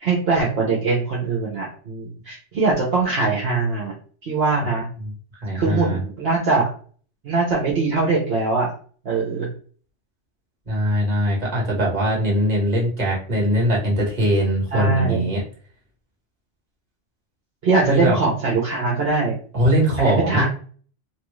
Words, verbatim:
ให้แปลกกว่าเด็กเอ็นคนอื่นอ่ะอืมพี่อาจจะต้องขายฮาพี่ว่านะขายห้าคือหุ่นน่าจะน่าจะไม่ดีเท่าเด็กแล้วอ่ะเออได้ได้ก็อาจจะแบบว่าเน้นเน้นเล่นแก๊กเน้นเล่นแบบเอนเตอร์เทนคใช่นอย่างนี้พี่อาจจะมีแบบเล่นของใส่ลูกค้าก็ได้โอ้เล่นขอันองนี้เป็นทาง